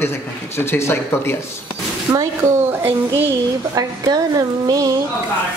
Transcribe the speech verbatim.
Tastes like pancakes. It tastes like tortillas. Michael and Gabe are gonna make